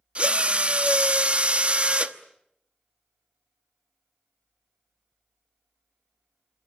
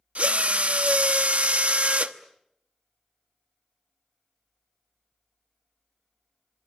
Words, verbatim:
(no speech)